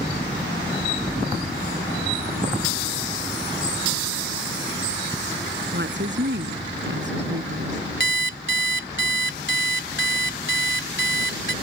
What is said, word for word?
What's his name?